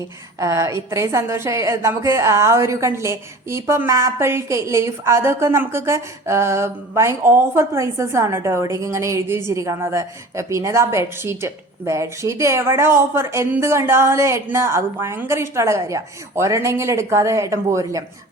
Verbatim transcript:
ഇത്രയും സന്തോഷം നമുക്ക് ആ ഒരു കണ്ടില്ലേ ഇപ്പം മാപ്പിൾ ലീഫ് അതൊക്കെ നമുക്കൊക്കെ ഭയങ്കര ഓഫർ പ്രൈസസ് ആണ് കേട്ടോ എവിടേക്ക് ഇങ്ങനെ എഴുതി വെച്ചിരിക്കുന്നത്. പിന്നെ ഇതാ ബെഡ്ഷീറ്റ് ബെഡ്ഷീറ്റ് എവിടെ ഓഫർ എന്ത് കണ്ടാലും ഏട്ടന് അത് ഭയങ്കര ഇഷ്ടമുള്ള കാര്യമാണ്. ഒരെണ്ണെങ്കിലും എടുക്കാതെ ഏട്ടൻ പോരില്ല.